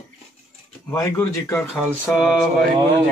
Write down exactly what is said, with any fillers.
ਵਾਹਿਗੁਰੂ ਜੀ ਕਾ ਖਾਲਸਾ ਵਾਹਿਗੁਰੂ ਜੀ